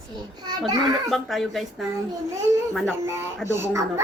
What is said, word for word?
Magmumukbang tayo guys ng manok, adobong manok.